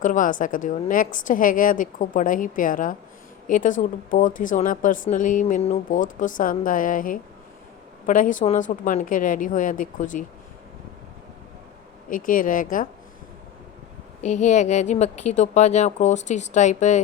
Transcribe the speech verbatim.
ਕਰਵਾ ਸਕਦੇ ਹੋ। ਨੈਕਸਟ ਹੈਗਾ ਦੇਖੋ ਬੜਾ ਹੀ ਪਿਆਰਾ, ਇਹ ਤਾਂ ਸੂਟ ਬਹੁਤ ਹੀ ਸੋਹਣਾ, ਪਰਸਨਲੀ ਮੈਨੂੰ ਬਹੁਤ ਪਸੰਦ ਆਇਆ। ਇਹ ਬੜਾ ਹੀ ਸੋਹਣਾ ਸੂਟ ਬਣ ਕੇ ਰੈਡੀ ਹੋਇਆ। ਦੇਖੋ ਜੀ ਇਹ ਘੇਰਾ ਹੈਗਾ, ਇਹ ਹੈਗਾ ਜੀ ਮੱਖੀ ਤੋਪਾ ਜਾਂ ਕ੍ਰੋਸ ਸਟਿਚ ਟਾਈਪ